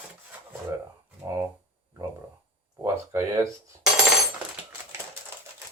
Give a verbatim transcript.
No dobra, płaska jest.